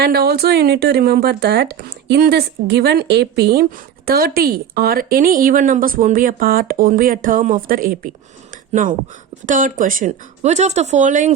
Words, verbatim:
And also you need to remember that in this given A P, thirty or any even numbers won't be a part, won't be a term of that A P. Now, third question. Which of the following